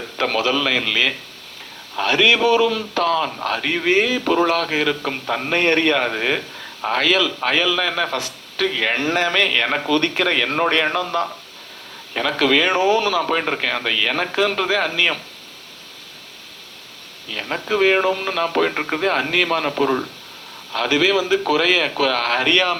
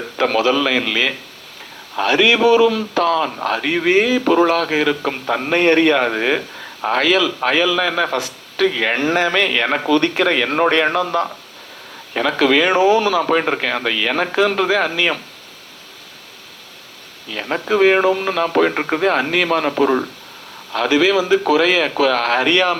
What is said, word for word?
முதல் லைன்லயே அறிவுறும் தான், அறிவே பொருளாக இருக்கும் தன்னை அறியாது அயல். அயல்னா என்ன? ஃபஸ்ட்டு எண்ணமே எனக்கு உதிக்கிற என்னுடைய எண்ணம் தான். எனக்கு வேணும்னு நான் போயிட்டு இருக்கேன். அந்த எனக்குன்றதே அந்நியம். எனக்கு வேணும்னு நான் போயிட்டு இருக்கிறதே அந்நியமான பொருள். அதுவே வந்து குறைய அறியாம